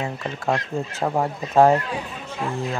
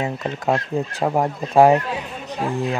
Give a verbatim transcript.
uncle काफ़ी अच्छा बात बताए कि